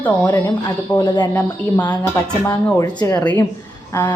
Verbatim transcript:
തോരനും അതുപോലെ തന്നെ ഈ മാങ്ങ പച്ചമാങ്ങ ഒഴിച്ച് കറിയും